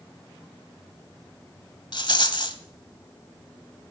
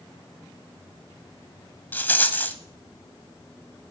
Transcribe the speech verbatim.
(no speech)